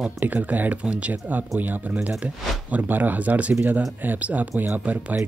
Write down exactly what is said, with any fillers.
optical का headphone Jack आपको यहाँ पर मिल जाता है और बारह हज़ार से भी ज़्यादा ऐप्स आपको यहाँ पर फाइव